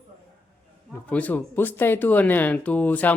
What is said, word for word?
પૂછું પૂછતાય તું અને તું શા